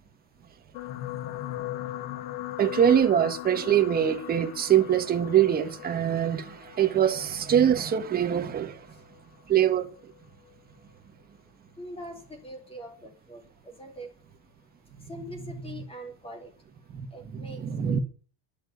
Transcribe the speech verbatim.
It really was freshly made with simplest ingredients and it was still so flavorful. Flavorful. Hmm, that's the beauty of good food, isn't it? Simplicity and quality. It makes me